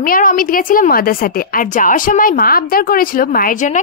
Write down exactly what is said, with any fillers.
আমি আর অমিত গেছিলাম মাদ্রাসাতে, আর যাওয়ার সময় মা আবদার করেছিল মায়ের জন্য